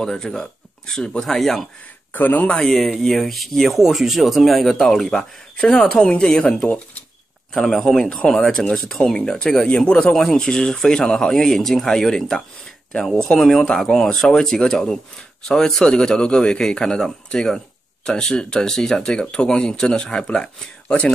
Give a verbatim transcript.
的这个是不太一样，可能吧，也也也或许是有这么样一个道理吧。身上的透明件也很多，看到没有？后面后脑袋整个是透明的，这个眼部的透光性其实是非常的好，因为眼睛还有点大。这样，我后面没有打光啊，稍微几个角度，稍微侧几个角度，各位可以看得到，这个展示展示一下，这个透光性真的是还不赖，而且呢。